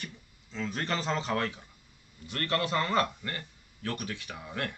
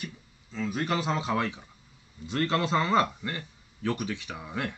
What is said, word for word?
随花野さんは可愛いから。随花野さんはね、よくできたね、